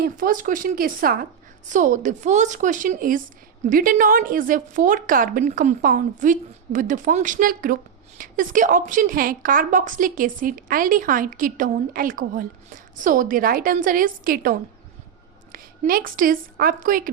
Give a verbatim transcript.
First question के साथ. So the first question is butanone is a four carbon compound with with the functional group. इसके option है carboxylic acid, aldehyde, ketone, alcohol. So the right answer is ketone. Next is आपको एक